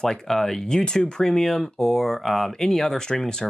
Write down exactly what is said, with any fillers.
like uh, YouTube Premium or um, any other streaming service